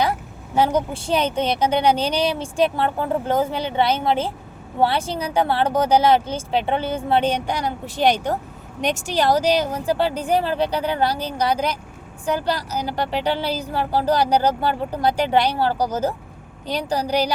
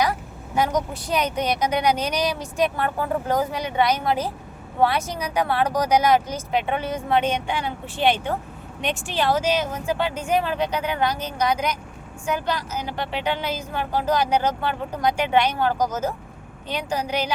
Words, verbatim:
ನನಗೂ ಖುಷಿ ಆಯಿತು. ಯಾಕಂದರೆ ನಾನು ಏನೇ ಮಿಸ್ಟೇಕ್ ಮಾಡಿಕೊಂಡ್ರು ಬ್ಲೌಸ್ ಮೇಲೆ ಡ್ರಾಯಿಂಗ್ ಮಾಡಿ ವಾಷಿಂಗ್ ಅಂತ ಮಾಡ್ಬೋದಲ್ಲ, ಅಟ್ಲೀಸ್ಟ್ ಪೆಟ್ರೋಲ್ ಯೂಸ್ ಮಾಡಿ ಅಂತ ನನಗೆ ಖುಷಿ ಆಯಿತು. ನೆಕ್ಸ್ಟ್ ಯಾವುದೇ ಒಂದು ಸ್ವಲ್ಪ ಡಿಸೈನ್ ಮಾಡಬೇಕಾದ್ರೆ ರಾಂಗ್ ಹಿಂಗಾದರೆ ಸ್ವಲ್ಪ ಏನಪ್ಪ ಪೆಟ್ರೋಲ್ನ ಯೂಸ್ ಮಾಡಿಕೊಂಡು ಅದನ್ನ ರಬ್ ಮಾಡಿಬಿಟ್ಟು ಮತ್ತೆ ಡ್ರಾಯಿಂಗ್ ಮಾಡ್ಕೋಬೋದು, ಏನು ತೊಂದರೆ ಇಲ್ಲ.